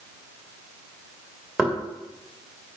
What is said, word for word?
(no speech)